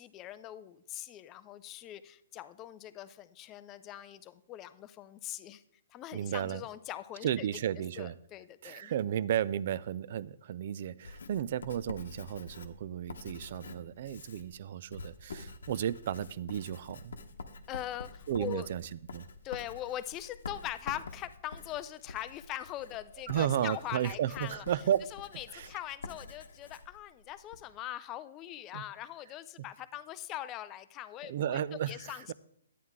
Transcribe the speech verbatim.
击别人的武器，然后去搅动这个粉圈的这样一种不良的风气。他们很像这种搅浑水的角色。是的确的确，对的对。明白明白，很很很理解。那你在碰到这种营销号的时候，会不会自己刷到的？哎，这个营销号说的，我直接把它屏蔽就好了。呃，我有没有这样想过？对我，我其实都把它看当做是茶余饭后的这个笑话来看了。就是我每次看完之后，我就觉得啊，你在说什么啊，好无语啊。然后我就是把它当做笑料来看，我也不会特别上心。